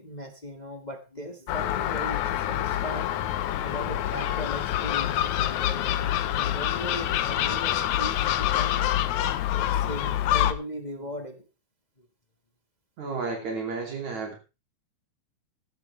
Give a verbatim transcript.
messy, you know, but there's something very satisfying about a well experienced meal. When you actually achieve something, it's incredibly rewarding. Oh, I can imagine. I have